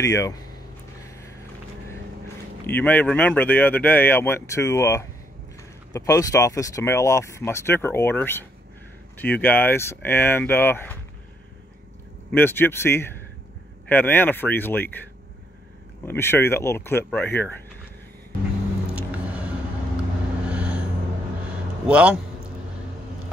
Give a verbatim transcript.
Video. You may remember the other day I went to uh, the post office to mail off my sticker orders to you guys, and uh, Miss Gypsy had an antifreeze leak. Let me show you that little clip right here. Well,